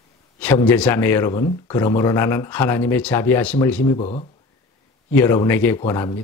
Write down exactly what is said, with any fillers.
형제자매 여러분, 그러므로 나는 하나님의 자비하심을 힘입어 여러분에게 권합니다.